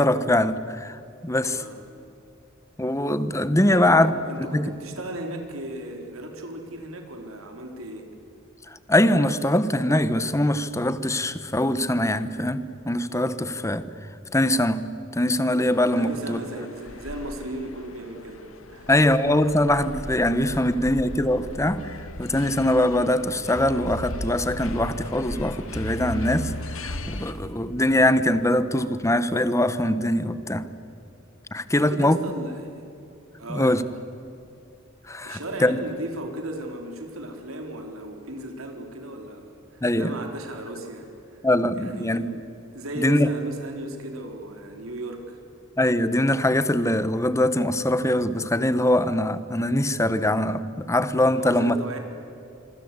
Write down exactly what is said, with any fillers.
اتفرج فعلا. بس والدنيا بقى انت عد- بتشتغل هناك، آه، جربت شغل كتير هناك ولا عملت ايه؟ ايوه انا اشتغلت هناك، بس انا ما اشتغلتش في اول سنة يعني، فاهم؟ انا اشتغلت في في تاني سنة تاني سنة ليا بقى لما تاني كنت سنة، بقى. زي زي, زي المصريين بيقولوا بيعملوا كده. ايوه اول سنة الواحد يعني بيفهم الدنيا كده وبتاع. وتاني سنة بقى بدأت اشتغل واخدت بقى سكن لوحدي خالص بقى، كنت بعيد عن الناس. والدنيا يعني كانت بدأت تظبط معايا شوية، اللي هو افهم الدنيا وبتاع. احكي لك اكيد يا اسطى موقف. ال- اه قول. الشوارع هناك كان نظيفة وكده زي ما بنشوف في الافلام، ولا وبينزل تلج وكده ولا؟ عشان ده ما ايوه. عداش على راسي يعني. لا لا يعني يعني زي دي مثلا من، لوس انجلوس كده ونيويورك. ايوه دي من الحاجات اللي لغايه دلوقتي مؤثره فيا، بس بتخليني اللي هو انا انا نفسي ارجع. انا عارف لو انت اه زي ما انت لما واحد.